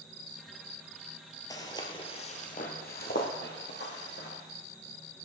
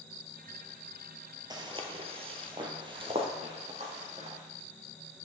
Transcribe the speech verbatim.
(no speech)